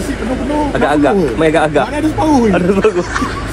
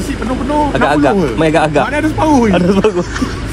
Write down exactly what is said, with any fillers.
Penuh-penuh. Agak-agak. Main agak-agak. Mana ada separuh. Ada separuh.